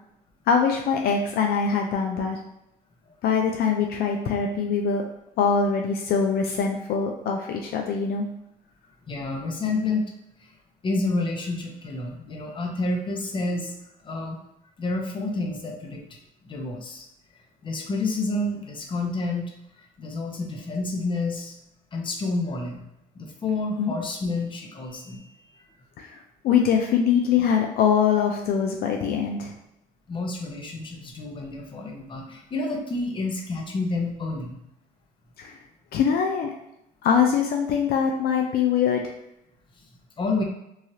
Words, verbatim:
I wish my ex and I had done that. By the time we tried therapy, we were already so resentful of each other, you know. Yeah, resentment is a relationship killer. You know, our therapist says uh, there are four things that predict divorce: there's criticism, there's contempt, there's also defensiveness, and stonewalling. The four Mhm. horsemen, she calls them. We definitely had all of those by the end. Most relationships do when they're falling apart. You know, the key is catching them early. Can I ask you something that might be weird? Always.